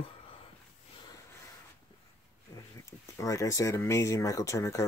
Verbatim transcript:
Like I said, amazing Michael Turner cover.